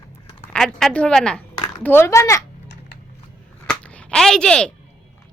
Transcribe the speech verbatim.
আর আর ধরবা না, ধরবা না। এই যে